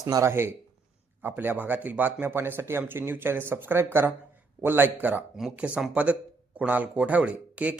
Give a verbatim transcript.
असणार आहे। आपल्या भागातील बातम्या पाहण्यासाठी आमचे न्यूज चॅनल सबस्क्राइब करा व लाईक करा। मुख्य संपादक कुणाल कोठावळे, के